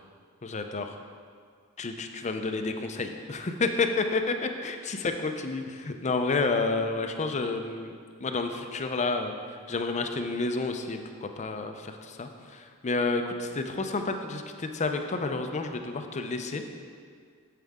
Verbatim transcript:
J'adore. Tu, tu- tu vas me donner des conseils. Si ça continue. Non, en vrai, euh, ouais, je pense, que moi, dans le futur, là, euh, j'aimerais m'acheter une maison aussi, et pourquoi pas faire tout ça. Mais euh, écoute, c'était trop sympa de discuter de ça avec toi. Malheureusement, je vais devoir te laisser.